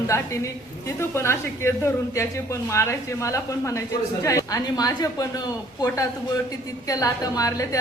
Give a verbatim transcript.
दाटीने तिथं पण असे केस धरून त्याचे पण मारायचे, मला पण म्हणायचे तुझ्या आणि माझ्या पण पोटात वरती तितक्या लाथा मारल्या.